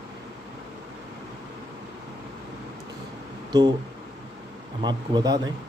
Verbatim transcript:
तो हम आपको बता दें